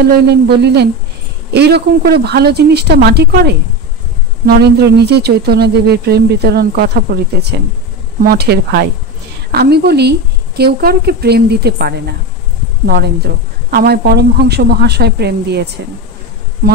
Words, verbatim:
লইলেন, বলিলেন, এই রকম করে ভালো জিনিসটা মাটি করে? নরেন্দ্র নিজে চৈতন্যদেবের প্রেম বিতরণ কথা পড়িতেছেন। মঠের ভাই, আমি বলি, কেউ কারোকে প্রেম দিতে পারে না। নরেন্দ্র, আমায় পরমহংস মহাশয় প্রেম দিয়েছেন।